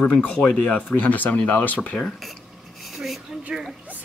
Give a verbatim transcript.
Ruben Koi, the uh, three hundred seventy dollars per pair? three hundred